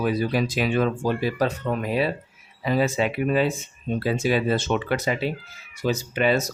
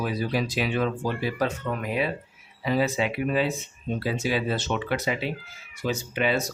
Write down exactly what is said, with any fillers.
guys, you can change your wallpaper from here. And guys, second guys, you can see guys the shortcut setting. So guys, press